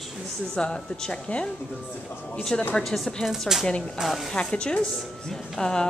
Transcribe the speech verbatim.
This is uh, the check-in. Each of the participants are getting uh, packages. Uh,